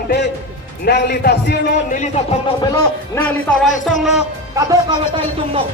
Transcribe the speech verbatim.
nang lita sirno nilita thong nok belo nang lita wai song no kadok ka betai tum nok